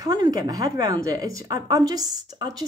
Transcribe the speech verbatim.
can't even get my head around it. It's, I, I'm just, I just